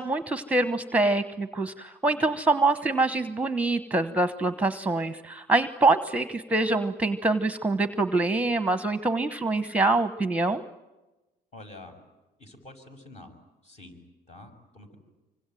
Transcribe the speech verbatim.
muitos termos técnicos, ou então só mostra imagens bonitas das plantações. Aí pode ser que estejam tentando esconder problemas ou então influenciar a opinião? Olha, isso pode ser um sinal, sim, tá? Tome cuidado.